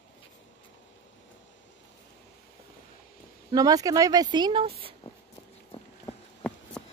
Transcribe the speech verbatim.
Nomás que no hay vecinos.